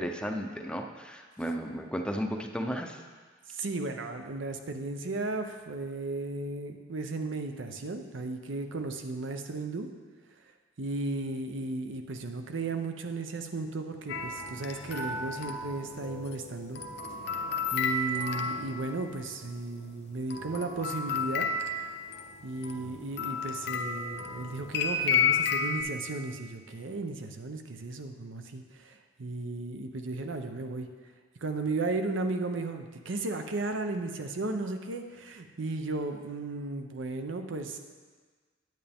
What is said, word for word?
interesante, ¿no? Bueno, ¿me cuentas un poquito más? Sí, bueno, la experiencia fue pues en meditación, ahí que conocí un maestro hindú y, y- y, pues yo no creía mucho en ese asunto porque pues tú sabes que el ego siempre está ahí molestando y, y bueno, pues eh, me di como la posibilidad y, y- y, pues eh, él dijo que no, que vamos a hacer iniciaciones. Y yo, ¿qué? ¿Iniciaciones? ¿Qué es eso? ¿Cómo así? Y, y pues yo dije, no, yo me voy. Y cuando me iba a ir, un amigo me dijo, ¿qué se va a quedar a la iniciación? No sé qué. Y yo, "Mm, bueno, pues